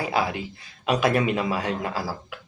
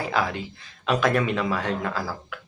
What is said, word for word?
may-ari ang kanyang minamahal na anak.